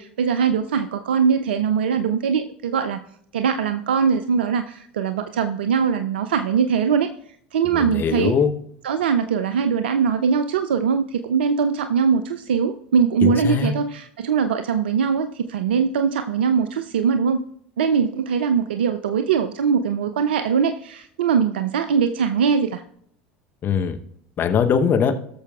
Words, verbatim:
bây giờ hai đứa phải có con như thế nó mới là đúng cái địa cái, gọi là, cái đạo làm con, rồi xong đó là, kiểu là, vợ chồng với nhau là nó phải là như thế luôn ấy. Thế nhưng mà Mình mình thấy hiểu. rõ ràng là, kiểu là, hai đứa đã nói với nhau trước rồi, đúng không? Thì cũng nên tôn trọng nhau một chút xíu, mình cũng Chính muốn là như thế xác. thôi. Nói chung là vợ chồng với nhau ấy thì phải nên tôn trọng với nhau một chút xíu mà, đúng không? Đây mình cũng thấy là một cái điều tối thiểu trong một cái mối quan hệ luôn ấy, nhưng mà mình cảm giác anh đấy chả nghe gì cả. Ừm, bạn nói đúng rồi đó.